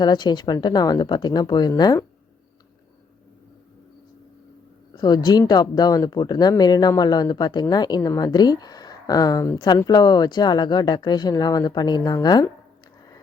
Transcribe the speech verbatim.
அதெல்லாம் சேஞ்ச் பண்ணிட்டு நான் வந்து பார்த்திங்கன்னா போயிருந்தேன். ஸோ ஜீன் டாப் தான் வந்து போட்டிருந்தேன். மெரினா மாலில் வந்து பார்த்திங்கன்னா இந்த மாதிரி சன்ஃப்ளவர் வச்சு அழகாக டெக்கரேஷன்லாம் வந்து பண்ணியிருந்தாங்க.